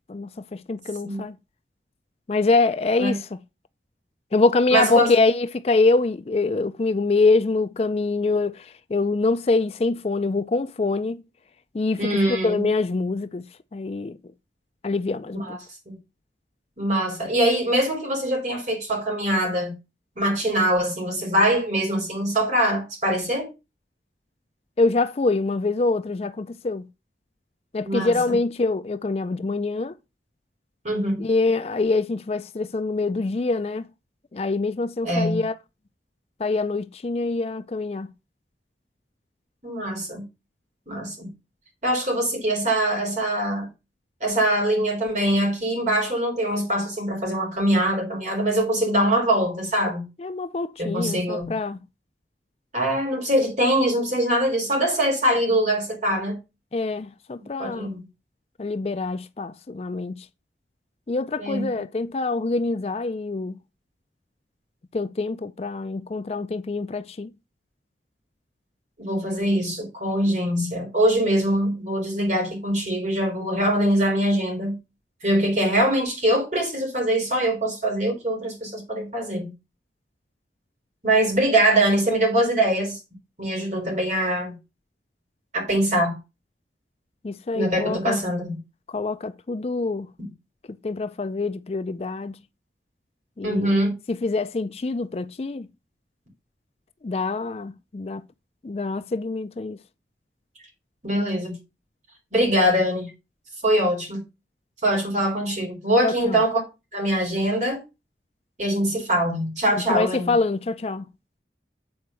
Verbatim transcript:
Nossa, faz tempo que eu não Sim. saio. Mas é, é É. isso. Eu vou caminhar Mas porque quando... aí fica eu e eu comigo mesmo, eu caminho, eu, eu não sei ir sem fone, eu vou com fone e fico escutando Hum, minhas músicas, aí alivia mais um pouco. massa. Massa. E aí, mesmo que você já tenha feito sua caminhada matinal, assim, você vai mesmo assim, só pra se parecer? Eu já fui, uma vez ou outra já aconteceu. Né? Porque Massa. geralmente eu, eu caminhava de manhã Uhum. e aí a gente vai se estressando no meio do dia, né? Aí mesmo assim eu É, saía, saía à noitinha e ia caminhar. massa, massa. Eu acho que eu vou seguir essa, essa, essa linha também. Aqui embaixo eu não tenho um espaço assim para fazer uma caminhada, caminhada, mas eu consigo dar uma volta, sabe? É uma Eu voltinha, só consigo. pra. É, não precisa de tênis, não precisa de nada disso. Só descer, sair do lugar que você tá, né? É, só Pode pra, ir. pra liberar espaço na mente. E outra coisa É. é tenta organizar aí o teu tempo para encontrar um tempinho para ti. Vou fazer isso com urgência. Hoje mesmo vou desligar aqui contigo e já vou reorganizar minha agenda. Ver o que que é realmente que eu preciso fazer e só eu posso fazer, o que outras pessoas podem fazer. Mas obrigada, Anne. Você me deu boas ideias. Me ajudou também a, a pensar Isso aí, no que é que eu tô coloca, passando. coloca tudo que tem para fazer de prioridade. E Uhum. se fizer sentido para ti, dá, dá, dá seguimento a isso. Beleza. Obrigada, Anne. Foi ótimo. Foi ótimo falar contigo. Vou Tchau, aqui tchau. então, vou na minha agenda e a gente se fala. Tchau, A gente vai tchau, se Anne. falando. Tchau, tchau.